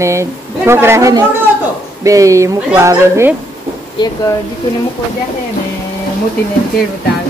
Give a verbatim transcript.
છોકરા હે ને બે મૂકવા આવે છે, એક દીકરીને મૂકવા જાય ને મોતીને તેડવતા આવે.